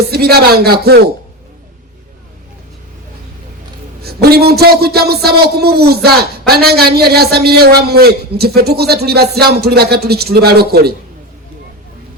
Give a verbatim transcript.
sibirabangako. Buli muntu okujja musaba okumubuuza bananga ani yali asamire wamwe nti ffe tukuze tuli basiraamu tuli bakatuliki tuli balokole.